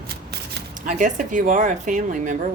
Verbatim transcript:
I guess if you are a family member,